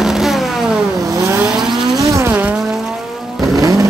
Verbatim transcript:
(no speech)